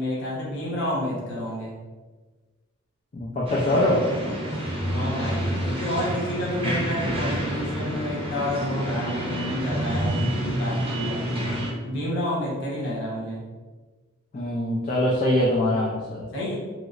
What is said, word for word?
मेरे ख्याल से भीमराव अम्बेडकर होंगे। पक्का श्योर हो? हाँ भाई, क्योंकि और किसी का तो मेरे ख्याल से कॉन्स्टिट्यूशन में इतना वो था नहीं, नहीं कर पाया वो भारतीय का। भीमराव अम्बेडकर ही लग रहा है मुझे। हम्म चलो, सही है तुम्हारा आंसर। सही।